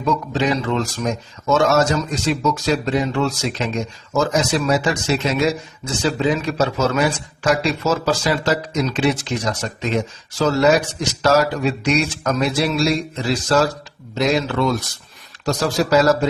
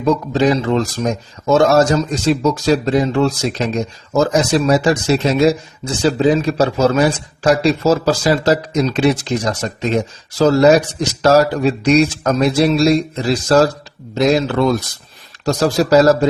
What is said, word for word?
Book brain rules में, और आज हम इसी बुक से ब्रेन रूल्स सीखेंगे और ऐसे मेथड सीखेंगे जिससे ब्रेन की परफॉर्मेंस चौंतीस परसेंट तक इंक्रीज की जा सकती है। So let's start with these amazingly researched brain rules. तो सबसे पहला